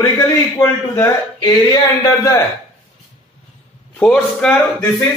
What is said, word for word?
numerically equal to the area under the force curve. This is